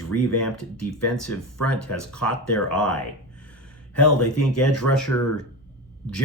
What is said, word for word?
revamped defensive front has caught their eye. Hell, they think edge rusher